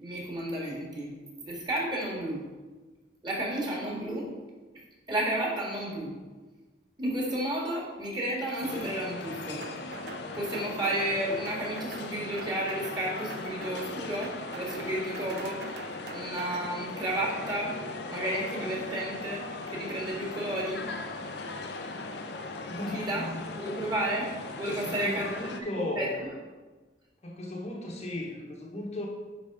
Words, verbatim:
i miei comandamenti. Le scarpe non blu, la camicia non blu e la cravatta non blu. In questo modo mi creda non sembrerà un tutto. Possiamo fare una camicia su grigio chiaro e le scarpe su grigio scuro, verso grigio topo, una cravatta magari anche divertente che riprende più colori. Guida, vuoi provare? Vuoi passare a casa? A questo punto sì, a questo punto